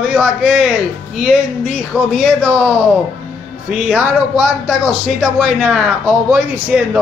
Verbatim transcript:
Amigo aquel, ¿quién dijo miedo? Fijaros cuánta cosita buena os voy diciendo.